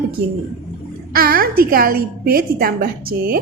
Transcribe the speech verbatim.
begini. A dikali B ditambah C